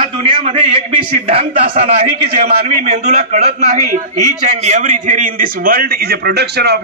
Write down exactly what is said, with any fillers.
दुनियामध्ये एक बी सिद्धांत असा नाही की जे मानवी मेंदूला कळत नाही. Each and every theory in this world is a production of